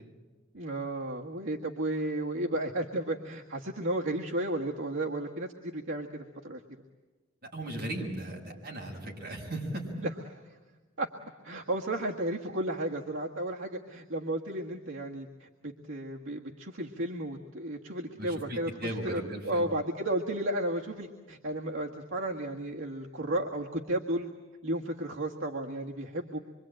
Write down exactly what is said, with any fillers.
آه، وإيه طب و وإيه بقى يعني طب حسّيت إن هو غريب شوية والّا ده ط والّا والّا في ناس كتير بتعمل كده في الفترة الأخيرة؟ لأ هو مش غريب ده ده أنا على فكرة. لأ هو بصراحة أنت غريب في كل حاجة صراحة، أنت أول حاجة لمّا قُلت لي إن أنت يعني بت ب بتشوف الفيلم وت تشوف الكتاب باشوف وبعد كده الكتاب تخش تقرا وبعد كده آه، الفيلم. وبعد كده قُلت لي لأ أنا باشوف ال يعني م أنت فعلًا يعني القُرّاء أو الكُتّاب دول ليهم فِكر خاص طبعًا، يعني بيحبّوا